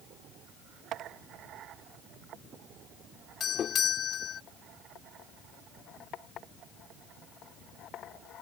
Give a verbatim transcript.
(no speech)